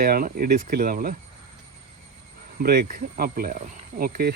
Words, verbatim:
ആണ് ഈ ഡിസ്കിൽ നമ്മൾ ബ്രേക്ക് അപ്ലൈ ആവും. ഓക്കെ.